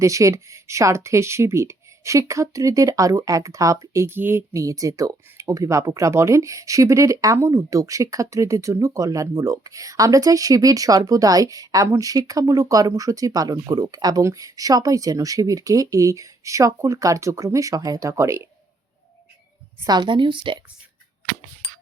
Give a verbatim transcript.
দেশের স্বার্থে শিবির শিক্ষার্থীদের আরও এক ধাপ এগিয়ে নিয়ে যেত। অভিভাবকরা বলেন, শিবিরের এমন উদ্যোগ শিক্ষার্থীদের জন্য কল্যাণমূলক। আমরা চাই শিবির সর্বদাই এমন শিক্ষামূলক কর্মসূচি পালন করুক এবং সবাই যেন শিবিরকে এই সকল কার্যক্রমে সহায়তা করে। Salda news desk.